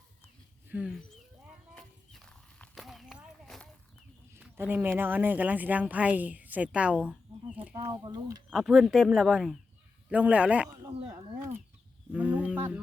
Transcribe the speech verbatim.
อืมตอนนี้แม่น้องอันนึงกำลังสิดังไผ่ใส่เตาใส่เตาปะลุงเอาพื้นเต็มแล้วบ่นี่ลงแล้วแหละลงแล้วแล้วมันลุงปั่น